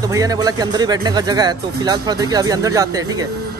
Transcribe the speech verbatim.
तो भैया ने बोला कि अंदर ही बैठने का जगह है, तो फिलहाल थोड़ा देर के अभी अंदर जाते हैं, ठीक है।